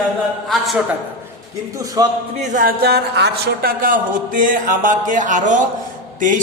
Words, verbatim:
হাজার আটশো টাকা, কিন্তু ছত্রিশ হাজার আটশো টাকা হতে আমাকে আরো তেইশ